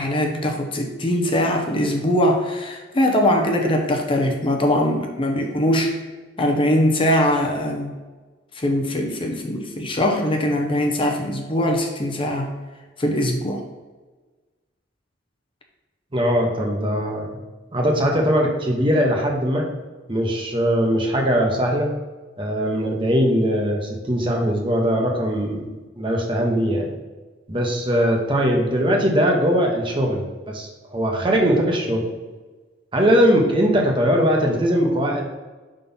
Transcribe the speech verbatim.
حالات بتاخد ستين ساعة في الأسبوع، فهي طبعًا كده، كده بتختلف، ما طبعًا ما بيكونوش أربعين ساعة في ال في ال في ال في ال في الشهر، لكن أربعين ساعة في الأسبوع لستين ساعة في الأسبوع. آه، طب ده عدد ساعات يعتبر كبيرة إلى حدٍ ما، مش مش حاجة سهلة. آآ من أربعين لستين ساعة في الأسبوع ده رقم لا يُستهان به يعني. بس آه، طيب دلوقتي ده جوّه الشغل، بس هو خارج نطاق الشغل، هل لازم أنت كطيار بقى تلتزم بقواعد